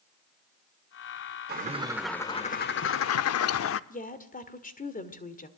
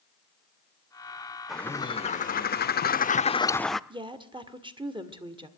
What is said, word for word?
Yet that which drew them to each other